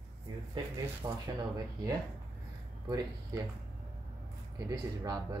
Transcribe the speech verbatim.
You take this portion over here, put it here. Okay, this is rubber